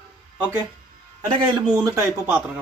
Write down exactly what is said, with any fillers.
Okay, എൻ്റെ കയ്യിൽ മൂന്ന് ടൈപ്പ് പാത്രങ്ങൾ.